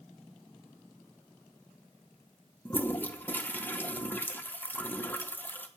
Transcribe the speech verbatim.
(no speech)